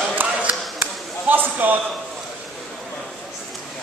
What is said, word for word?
Pass the card.